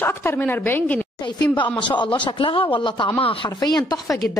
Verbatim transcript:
اكتر من أربعين جنيه. شايفين بقى ما شاء الله شكلها ولا طعمها حرفيا تحفه جدا.